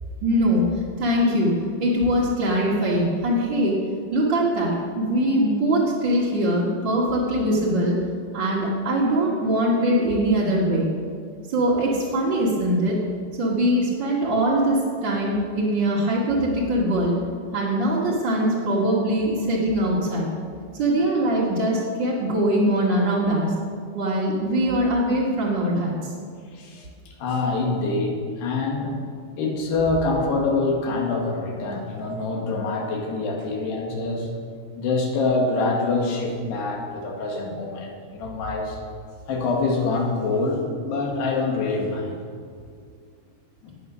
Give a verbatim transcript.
No, thank you. It was clarifying. And hey, look at that. We both still here, perfectly visible, and I don't want it any other way. So it's funny, isn't it? So we spent all this time in a hypothetical world, and now the sun's probably setting outside. So real life just kept going on around us while we are away from our hearts. Ah, it did, and it's a comfortable kind of a return. You know, no dramatic reappearances, just a gradual shift back to the present moment. You know, my my coffee's gone cold, but I don't really mind.